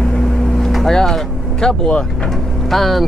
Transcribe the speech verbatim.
I got a couple of pine